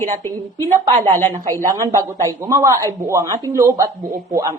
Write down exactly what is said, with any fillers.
natin pinapaalala na kailangan bago tayo gumawa ay buo ang ating loob at buo po ang